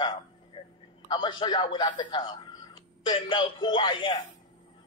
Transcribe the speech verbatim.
I'm gonna show y'all what I become. Didn't know who I am.